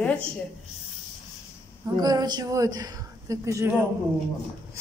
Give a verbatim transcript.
Горячее. Ну, короче, вот, так и живем.